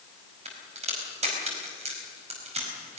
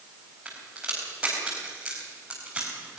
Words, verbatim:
(no speech)